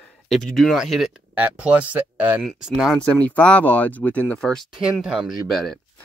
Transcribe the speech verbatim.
If you do not hit it at plus uh, nine seventy-five odds within the first ten times you bet it,